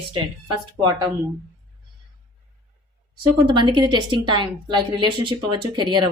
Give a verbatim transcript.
wasted first quarter moon. So కొంతమందికి ఇది testing time, like relationship అవ్వచ్చు, కెరియర్